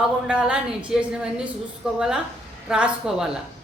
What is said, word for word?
బాగుండాలా, నేను చేసినవన్నీ చూసుకోవాలా, రాసుకోవాలా.